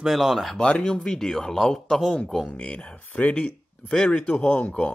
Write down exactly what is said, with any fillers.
Meillä on Barrium video Lautta Hongkongiin. Freddy, Ferry to Hong Kong.